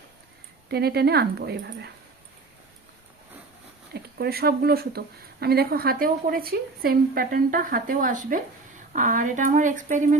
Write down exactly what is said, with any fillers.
টেনে টেনে আনবো এইভাবে এক এক করে সবগুলো সুতো। আমি দেখো হাতেও করেছি, সেম প্যাটার্নটা হাতেও আসবে। আর এটা আমার এক্সপেরিমেন্ট